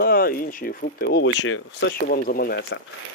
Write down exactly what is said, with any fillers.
та інші фрукти, овочі, все, що вам заманеться.